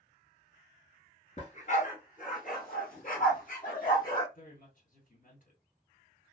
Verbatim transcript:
Very much as if you meant it.